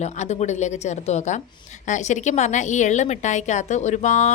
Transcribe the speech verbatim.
അതും കൂടി ഇതിലേക്ക് ചേർത്ത് വെക്കാം. ശരിക്കും പറഞ്ഞാൽ ഈ എള്ള് മിഠായിക്കകത്ത് ഒരുപാട്